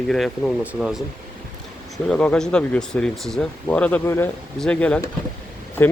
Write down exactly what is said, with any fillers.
Beygire yakın olması lazım. Şöyle bagajı da bir göstereyim size. Bu arada böyle bize gelen